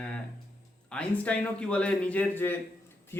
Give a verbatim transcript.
আইনস্টাইনও কি বলে, নিজের যে